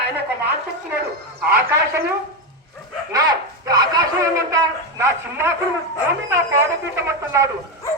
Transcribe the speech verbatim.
ఆయన ఒక మాట చెప్తున్నాడు, ఆకాశము నా ఆకాశం ఏమంట నా సింహాసనం, భూమి నా పాదపీఠం అంటున్నాడు.